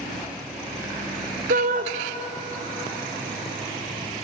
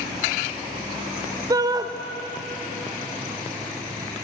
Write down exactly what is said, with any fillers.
(no speech)